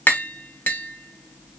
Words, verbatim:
(no speech)